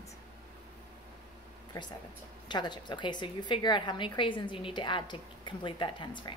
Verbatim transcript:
for seven chocolate chips. Okay, so you figure out how many craisins you need to add to complete that tens frame.